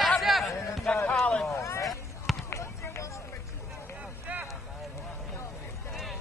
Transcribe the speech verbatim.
Got Collins.